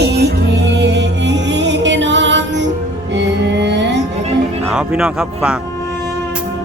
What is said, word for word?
เอาพี่น้องครับฝาก